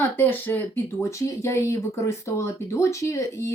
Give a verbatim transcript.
Теж під очі, я її використовувала під очі і